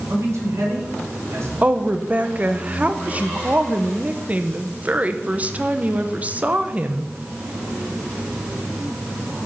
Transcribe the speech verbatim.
Are we too heavy? Oh, Rebecca, how could you call him a nickname the very first time you ever saw him?